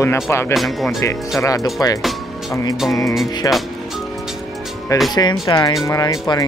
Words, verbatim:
Napagan ng konti, sarado pa eh ang ibang shop. At the same time, marami pa rin